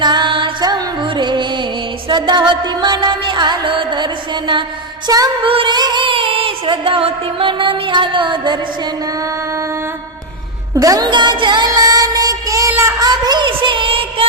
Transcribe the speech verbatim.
शंभुरे श्रद्धा होती मना मी आलो दर्शना शंभुरे श्रद्धा होती मना मी आलो दर्शना गंगा जलाने केला अभिषेक